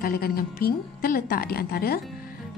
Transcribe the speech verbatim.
kalakan dengan pink terletak di antara